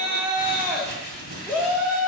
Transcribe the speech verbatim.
(no speech)